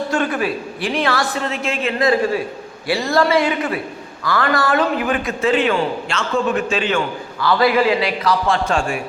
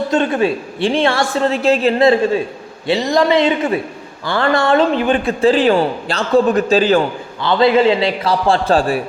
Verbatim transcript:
சொத்து இருக்குது, இனி ஆசீர்வதிக்க என்ன இருக்குது, எல்லாமே இருக்குது. ஆனாலும் இவருக்கு தெரியும், யாக்கோபுக்கு தெரியும், அவைகள் என்னை காப்பாற்றாது.